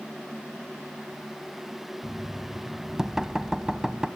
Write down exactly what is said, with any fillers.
(no speech)